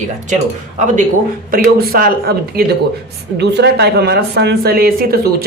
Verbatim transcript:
चलो अब देखो प्रयोगशाला, अब ये देखो दूसरा टाइप हमारा संश्लेषित सूचक।